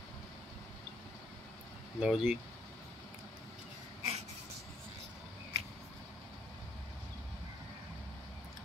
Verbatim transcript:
लो जी